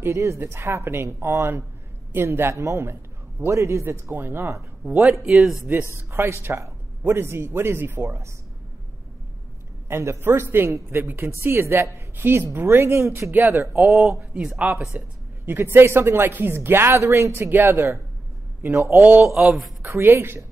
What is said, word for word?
it is that's happening on in that moment, what it is that's going on. What is this Christ child? What is he, what is he for us? And the first thing that we can see is that he's bringing together all these opposites. You could say something like he's gathering together, you know, all of creation.